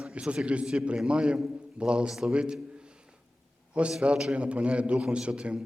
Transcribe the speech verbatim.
в Ісусі Христі приймає, благословить, освячує, наповняє Духом Святим.